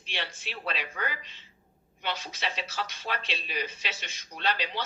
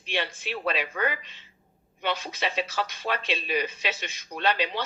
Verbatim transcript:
Beyoncé ou whatever, je m'en fous que ça fait trente fois qu'elle fait ce show-là, mais moi,